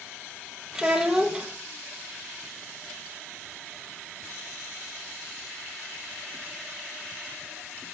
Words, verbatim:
Mami.